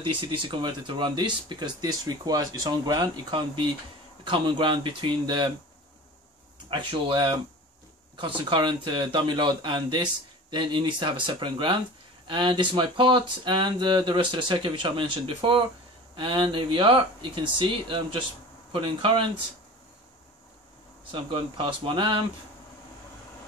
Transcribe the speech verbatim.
D C D C converter to run this, because this requires its own ground. It can't be a common ground between the actual um, constant current uh, dummy load and this. Then it needs to have a separate ground. And this is my pot and uh, the rest of the circuit which I mentioned before. And here we are. You can see I'm just putting current. So I'm going past one amp.